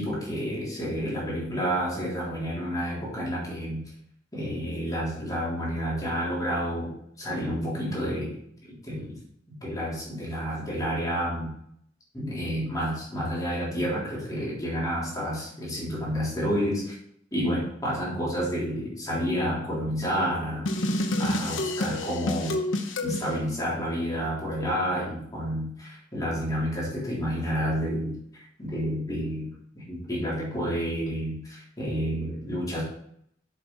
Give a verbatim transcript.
porque se, la película se desarrolla en una época en la que eh, las- la humanidad ya ha logrado salir un poquito de, de, de las, de la, del área eh, más, más allá de la Tierra, creo que llegan hasta el cinturón de asteroides y bueno, pasan cosas de salir a colonizar, a, a buscar cómo estabilizar la vida por allá y con las dinámicas que te imaginarás de, de, de intrigas de poder, eh, luchas